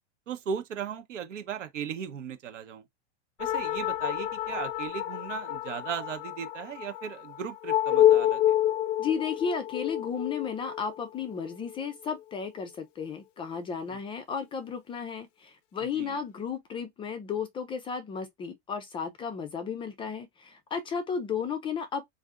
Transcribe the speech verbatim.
तो सोच रहा हूँ कि अगली बार अकेले ही घूमने चला जाऊँ। वैसे ये बताइए कि क्या अकेले घूमना ज़्यादा आज़ादी देता है या फिर ग्रुप ट्रिप का मज़ा अलग है? जी देखिए, अकेले घूमने में ना आप अपनी मर्जी से सब तय कर सकते हैं, कहाँ जाना है और कब रुकना है। वहीं ना जी, ग्रुप ट्रिप में दोस्तों के साथ मस्ती और साथ का मजा भी मिलता है। अच्छा, तो दोनों के ना